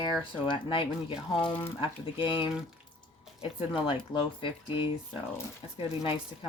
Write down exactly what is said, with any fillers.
there. So at night when you get home after the game, it's in the like low fifties. So it's going to be nice to come